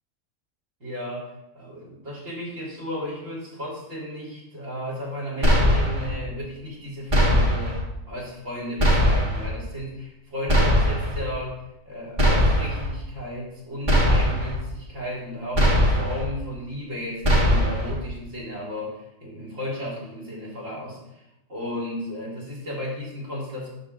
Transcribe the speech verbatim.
Ja, äh, da stimme ich dir zu, aber ich würde es trotzdem nicht, äh, also auf einer Menschenebene würde ich nicht diese Freunde als Freunde beschreiben, weil das sind Freundschaft setzt ja, äh, Aufrichtigkeit, Uneigennützigkeit und auch eine Form von Liebe, jetzt nicht im erotischen Sinne, aber im im freundschaftlichen Sinne voraus. Und, äh, das ist ja bei diesen Konstellationen